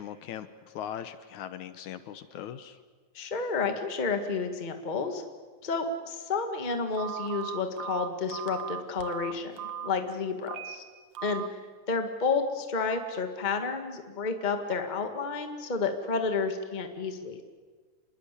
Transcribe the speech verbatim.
Animal camouflage if you have any examples of those. Sure, I can share a few examples. So, some animals use what's called disruptive coloration, like zebras. And their bold stripes or patterns break up their outline so that predators can't easily.